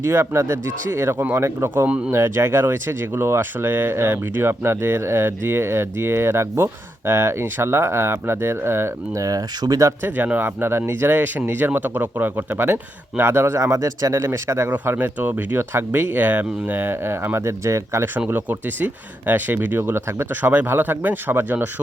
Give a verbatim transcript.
Video আপনাদের দিচ্ছি। এরকম অনেক রকম জায়গা রয়েছে যেগুলো আসলে ভিডিও আপনাদের দিয়ে দিয়ে রাখবো ইনশাল্লাহ, আপনাদের সুবিধার্থে যেন আপনারা নিজেরাই এসে নিজের মতো করে ক্রয় করতে পারেন। আদারওয়াইজ আমাদের চ্যানেলে মেশকাত অ্যাগ্রো ফার্মে তো ভিডিও থাকবেই, আমাদের যে কালেকশনগুলো করতেছি সেই ভিডিওগুলো থাকবে। তো সবাই ভালো থাকবেন, সবার জন্য